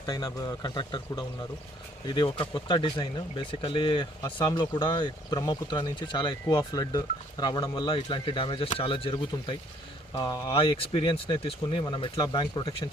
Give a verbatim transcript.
అయిన కాంట్రాక్టర్ కూడా ఉన్నారు. ఇది ఒక కొత్త డిజైన్. బేసికలీ అస్సాంలో కూడా బ్రహ్మపుత్ర నుంచి చాలా ఎక్కువ ఫ్లడ్ రావడం వల్ల ఇట్లాంటి డ్యామేజెస్ చాలా జరుగుతుంటాయి. ఆ ఎక్స్పీరియన్స్నే తీసుకుని మనం ఎట్లా బ్యాంక్ ప్రొటెక్షన్